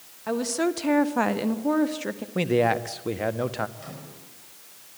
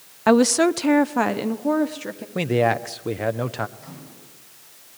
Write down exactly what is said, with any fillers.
I was so terrified and horror-stricken. Read the Acts. We had no time.